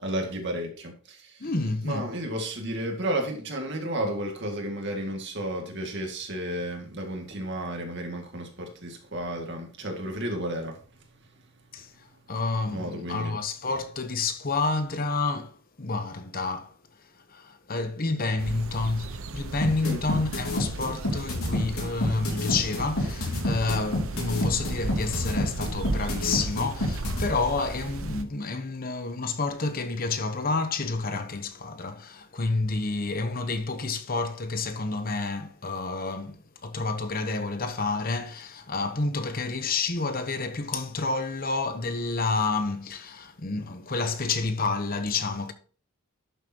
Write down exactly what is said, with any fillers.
allarghi parecchio. Mm, Ma io ti posso dire, però alla fine, cioè, non hai trovato qualcosa che magari, non so, ti piacesse da continuare, magari manca uno sport di squadra. Cioè, il tuo preferito qual era? Nuoto, Um, quindi. allora, sport di squadra, guarda, eh, il badminton. Il badminton è uno sport in cui eh, mi piaceva, eh, non posso dire di essere stato bravissimo, però è un- è un- uno sport che mi piaceva provarci e giocare anche in squadra, quindi è uno dei pochi sport che secondo me eh, ho trovato gradevole da fare, eh, appunto perché riuscivo ad avere più controllo della mm, quella specie di palla, diciamo,